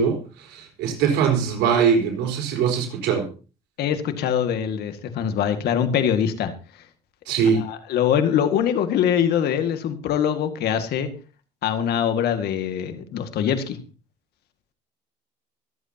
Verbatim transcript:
Stefan Zweig, no sé si lo has escuchado. He escuchado de él, de Stefan Zweig, claro, un periodista. Sí, Ah, lo, lo único que he leído de él es un prólogo que hace a una obra de Dostoyevsky.